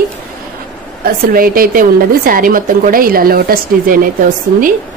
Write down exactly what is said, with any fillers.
అసలు వెయిట్ అయితే ఉండదు. శారీ మొత్తం కూడా ఇలా లోటస్ డిజైన్ అయితే వస్తుంది.